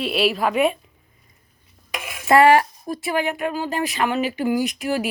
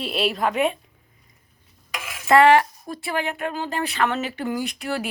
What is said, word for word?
এইভাবে। তা উচ্ছে ভাজাটার মধ্যে আমি সামান্য একটু মিষ্টিও দিই।